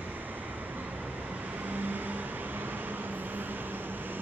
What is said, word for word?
(no speech)